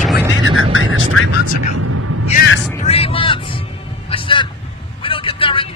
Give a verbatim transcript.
We needed that maintenance three months ago. Yes, three months. I said, we don't get that